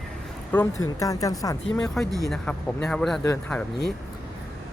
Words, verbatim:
รวมถึงการกันสั่นที่ไม่ค่อยดีนะครับผมเนี่ยครับเวลาเดินถ่ายแบบนี้